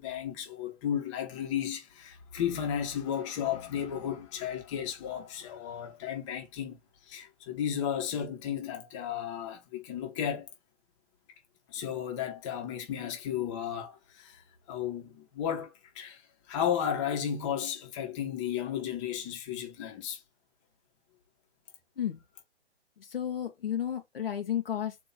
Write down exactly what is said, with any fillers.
banks or tool libraries, free financial workshops, neighborhood childcare swaps, or time banking. So these are certain things that uh, we can look at. So that uh, makes me ask you, uh, uh, what, how are rising costs affecting the younger generation's future plans? Hmm. So, you know, rising costs